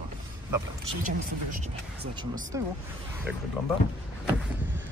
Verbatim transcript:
Dobra, przejdziemy sobie jeszcze, zobaczymy z tyłu, jak wygląda.